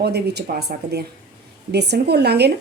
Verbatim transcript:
ਉਹਦੇ ਵਿੱਚ ਪਾ ਸਕਦੇ ਹਾਂ। बेसन घोलांगे ना